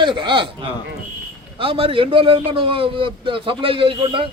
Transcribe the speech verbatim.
కదా మరి ఎన్ని రోజులు మనం సప్లై చేయకుండా